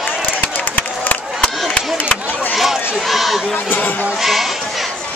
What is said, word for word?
Watch it,